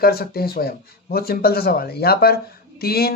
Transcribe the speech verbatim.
कर सकते हैं स्वयं। बहुत सिंपल सा सवाल है। यहाँ पर तीन